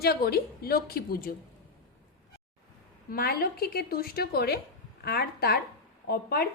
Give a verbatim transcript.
পূজা করি লক্ষ্মী পুজো। মা লক্ষ্মীকে তুষ্ট করে আর তার অপার